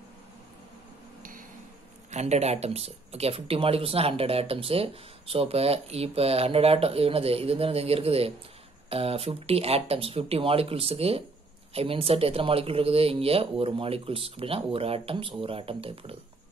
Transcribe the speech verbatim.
Hundred atoms. Okay, fifty மாலிகுல்ஸ்னா hundred atoms. So இப்போ இப்போ hundred ஆட்டம் என்னது இது வந்து இங்கே இருக்குது ஃபிஃப்டி ஆட்டம்ஸ். ஃபிஃப்டி மாலிகுல்ஸுக்கு ஐ மீன் செட் எத்தனை மாலிகுல் இருக்குது? இங்கே ஒரு மாலிகுல்ஸ் அப்படின்னா ஒரு ஆட்டம்ஸ் ஒரு ஆட்டம் தேவைப்படுது.